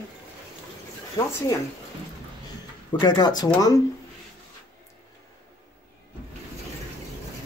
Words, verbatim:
Nottingham. We're going to go up to one.